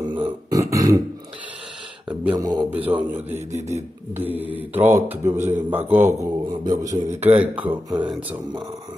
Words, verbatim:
abbiamo bisogno di, di, di, di Trott, abbiamo bisogno di Bakoko, abbiamo bisogno di Crecco, eh, insomma